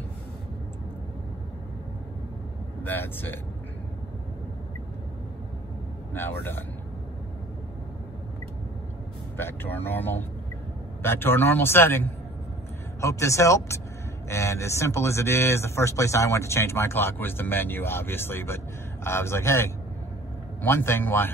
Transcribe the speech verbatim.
That's it. Now we're done. Back to our normal, back to our normal setting. Hope this helped. And as simple as it is, the first place I went to change my clock was the menu, obviously. But I was like, hey, one thing, why?